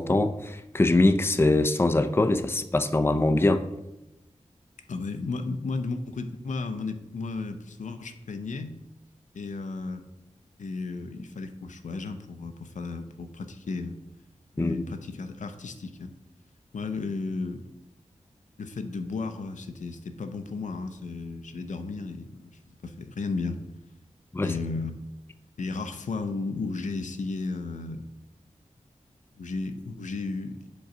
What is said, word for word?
temps que je mixe euh, sans alcool et ça se passe normalement bien. Ah ouais, moi, moi, de mon côté, moi, on est- moi, souvent, je peignais et, euh, et euh, il fallait que moi, je sois à jeun pour, euh, pour, faire, la- pour pratiquer euh, une Hmm. pratique ar- artistique, hein. Moi, euh, le fait de boire, euh, c'était, c'était pas bon pour moi, hein. C'est- J'allais dormir et je pas fait rien de bien. Ouais, Et c'est- euh, les rares fois où, où j'ai essayé, euh, où j'ai, où j'ai eu